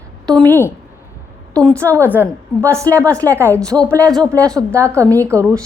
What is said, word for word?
तुम्ही तुमचं वजन बसल्या बसल्या काय झोपल्या झोपल्यासुद्धा कमी करू